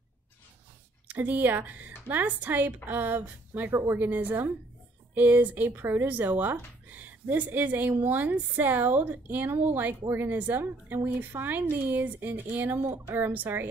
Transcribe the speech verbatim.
The uh, last type of microorganism is a protozoa. This is a one-celled animal-like organism, and we find these in animal, or I'm sorry,